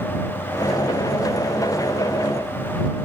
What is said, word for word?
(no speech)